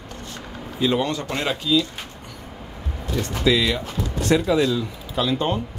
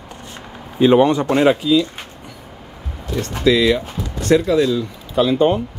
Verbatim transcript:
y lo vamos a poner aquí este cerca del calentón